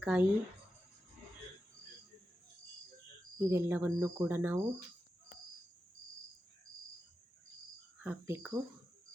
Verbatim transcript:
ಕಾಯಿ ಇವೆಲ್ಲವನ್ನು ಕೂಡ ನಾವು ಹಾಕಬೇಕು.